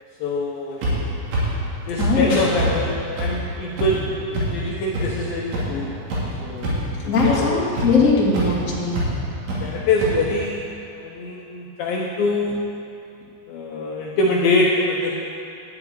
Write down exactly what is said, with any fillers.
So this kind of action, and people really think this is it. So That sounds very different actually. that is very mm, trying to uh, intimidate